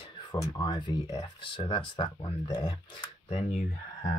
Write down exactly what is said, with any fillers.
from I V F. So that's that one there. Then you have